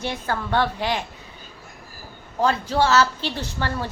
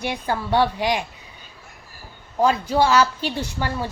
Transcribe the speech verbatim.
मुझे संभव है और जो आपकी दुश्मन मुझे